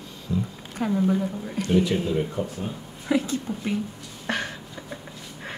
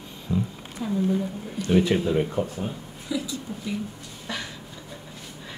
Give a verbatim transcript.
Hmm? Can't remember. Let me check the records, huh? I keep pooping.